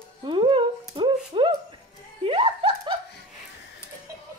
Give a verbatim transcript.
Woo, woo, woo. Yeah.